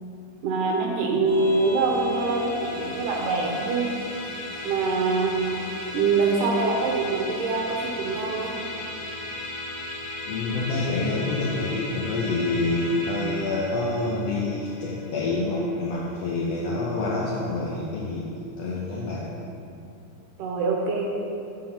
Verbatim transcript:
mà nói chuyện với ông với bạn bè vui, mà lần sau là có thể mình đi ra có thể cùng nhau nha. Nó sẽ nói gì thì tôi có đi chạy một mặt thì để nó qua đó xong rồi cái gì tôi nhắn lại. Rồi ok.